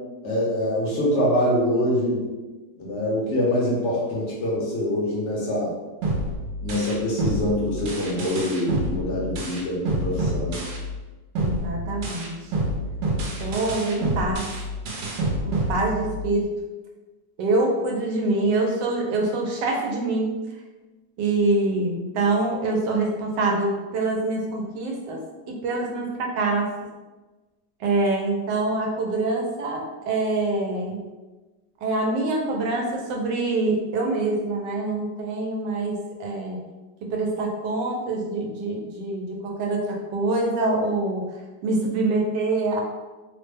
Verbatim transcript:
É, é, o seu trabalho hoje, né, o que é mais importante para você hoje nessa, nessa decisão que você tomou de mudar de vida, de profissão? Exatamente. Estou em paz, em paz de espírito. Eu cuido de mim, eu sou, eu sou o chefe de mim. E então eu sou responsável pelas minhas conquistas e pelos meus fracassos. É, então a cobrança é, é a minha cobrança sobre eu mesma, né? Eu não tenho mais é, que prestar contas de, de, de, de qualquer outra coisa ou me submeter a